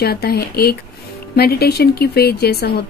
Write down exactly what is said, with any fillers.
जाता है, एक मेडिटेशन की फेज जैसा होता है।